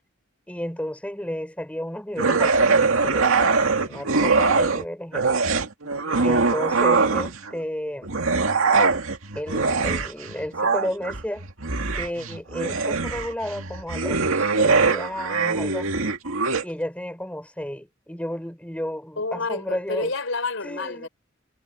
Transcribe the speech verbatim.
y entonces le salía unos niveles altísimos, altísimos niveles en eso. Y entonces, este, el, el, el psicólogo me decía que eso se regulaba como a los diecisiete años, algo así, y ella tenía como seis. Y yo, y yo Oh my God, pero asombrada, ella hablaba normal, ¿verdad?